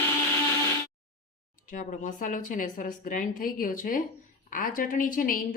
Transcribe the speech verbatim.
જો આપણો મસાલો છે ને સરસ ગ્રાઇન્ડ થઈ ગયો છે. આ ચટણી છે ને